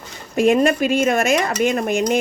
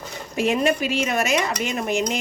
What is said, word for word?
இப்போ எண்ணெய் பிரிகிற வரைய அப்படியே நம்ம எண்ணெய்